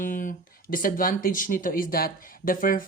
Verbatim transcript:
disadvantage nito is that the